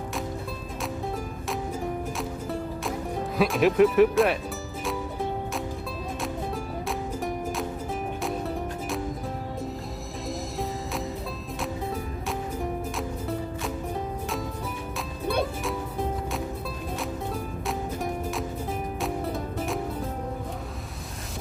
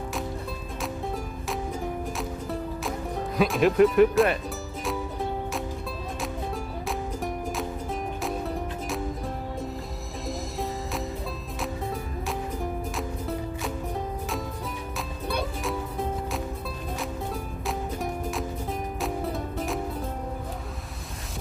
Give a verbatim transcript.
ฮึบฮึบฮึบด้วย